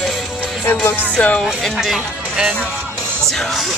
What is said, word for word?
It looks so indie and so